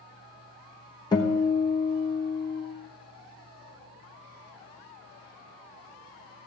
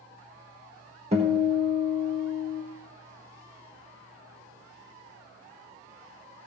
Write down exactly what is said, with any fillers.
(no speech)